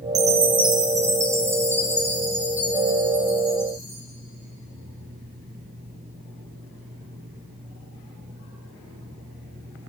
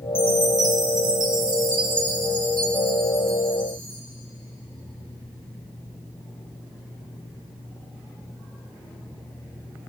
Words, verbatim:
(no speech)